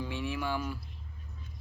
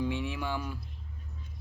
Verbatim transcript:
minimum